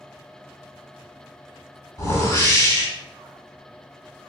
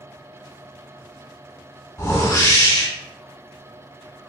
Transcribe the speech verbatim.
(no speech)